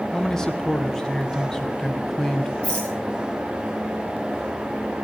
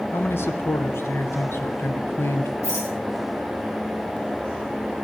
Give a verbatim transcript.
How many supporters do you think can be claimed?